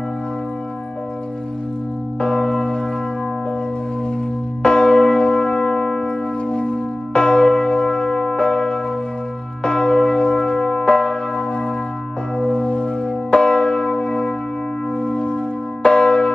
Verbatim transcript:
(no speech)